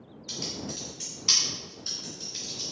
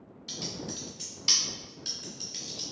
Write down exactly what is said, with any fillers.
(no speech)